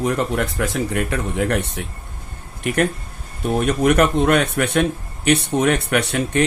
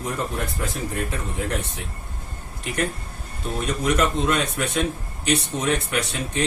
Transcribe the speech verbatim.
पूरे का पूरा एक्सप्रेशन ग्रेटर हो जाएगा इससे, ठीक है। तो ये पूरे का पूरा एक्सप्रेशन इस पूरे एक्सप्रेशन के